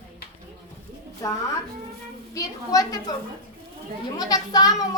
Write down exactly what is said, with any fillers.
Так, підходьте, даємо так само.